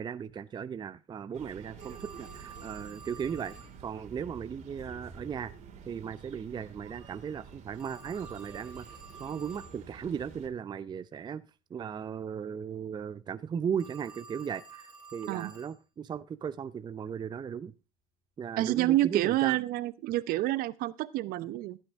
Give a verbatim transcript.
đang bị cản trở gì nào, và bố mẹ mày đang không thích nè, uh, kiểu kiểu như vậy. Còn nếu mà mày đi uh, ở nhà thì mày sẽ bị như vậy, mày đang cảm thấy là không thoải mái hoặc là mày đang có vướng mắc tình cảm gì đó, cho nên là mày sẽ uh, cảm thấy không vui chẳng hạn, kiểu kiểu như vậy. Thì là nó sau khi coi xong thì mọi người đều nói là đúng. Là À, đúng giống như kiểu, ơ, như kiểu nó đang phân tích giùm mình vậy.